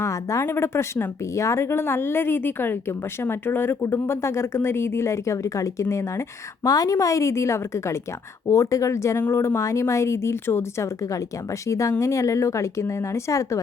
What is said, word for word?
ആ അതാണിവിടെ പ്രശ്നം. പി ആറുകൾ നല്ല രീതിയിൽ കളിക്കും, പക്ഷേ മറ്റുള്ളവർ കുടുംബം തകർക്കുന്ന രീതിയിലായിരിക്കും അവർ കളിക്കുന്നതെന്നാണ്. മാന്യമായ രീതിയിൽ അവർക്ക് കളിക്കാം, വോട്ടുകൾ ജനങ്ങളോട് മാന്യമായ രീതിയിൽ ചോദിച്ച് അവർക്ക് കളിക്കാം. പക്ഷേ ഇതങ്ങനെയല്ലല്ലോ കളിക്കുന്നതെന്നാണ് ശരത്ത് പറയുന്നത്.